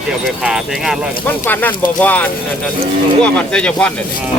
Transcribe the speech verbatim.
เกี่ยวไปขาใช้งานร้อยมันปันนั่นบอกว่าหัวมันใช้เฉพาะเนี่ย